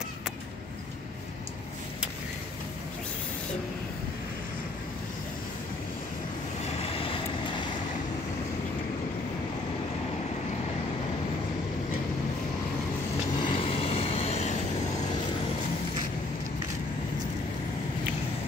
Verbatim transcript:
(no speech)